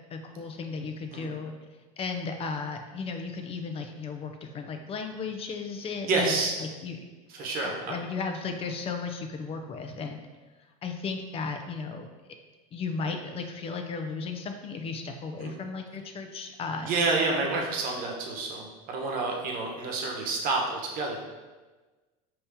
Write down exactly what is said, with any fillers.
a cool thing that you could do. And, uh, you know, you could even, like, you know, work different, like, languages in like Yes, like, you for sure. I Uh mean, you have, like there's so much you could work with, and I think that, you know, it you might, like, feel like you're losing something if you step away Mhm. from, like, your church, uh, Yeah, yeah, my wife your was telling me that too, so I don't wanna, you know, necessarily stop altogether.